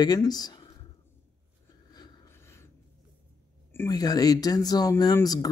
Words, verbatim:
Higgins. We got a Denzel Mims